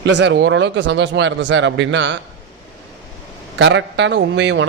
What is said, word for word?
இல்லை சார் ஓரளவுக்கு சந்தோஷமாக இருந்தேன் சார் அப்படின்னா கரெக்டான உண்மையும்